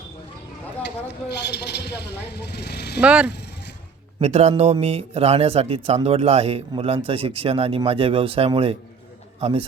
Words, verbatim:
बर मित्रांनो, मी राहण्यासाठी चांदवडला आहे. मुलांचं शिक्षण आणि माझ्या व्यवसायामुळे आम्ही